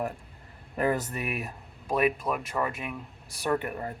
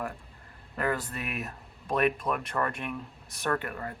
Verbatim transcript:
There's the blade plug charging circuit right